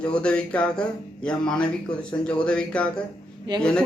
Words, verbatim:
உதவிக்காக என் மனைவிக்கு ஒரு செஞ்ச உதவிக்காக எனக்கு